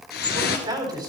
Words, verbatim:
Without his